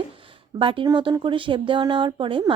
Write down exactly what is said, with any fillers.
বাটির মতন করে শেপ দেওয়া নেওয়ার পরে